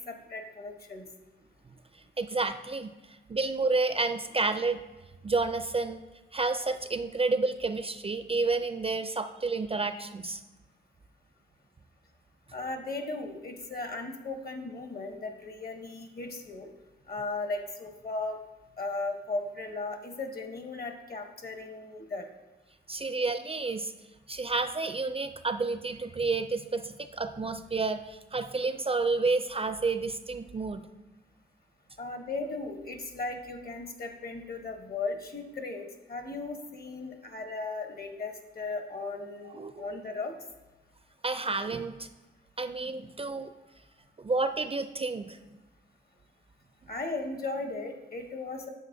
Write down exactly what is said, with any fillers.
accepted collections. Exactly. Bill Murray and Scarlett Johansson have such incredible chemistry even in their subtle interactions. Uh, they do. It's an unspoken moment that really hits you. Uh, like Sofa uh, Coppola is a genuine at capturing that. She really is. She has a unique ability to create a specific atmosphere. Her films always has a distinct mood. Uh, they do. It's like you can step into the world she creates. Have you seen her uh, latest uh, on on the rocks? I haven't. I mean to what did you think? I enjoyed it. It was a